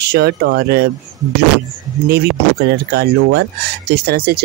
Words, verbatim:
Shirt और blue navy blue colour का lower. तो इस तरह से